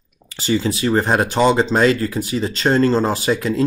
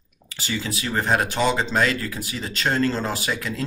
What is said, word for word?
So you can see we've had a target made. You can see the churning on our second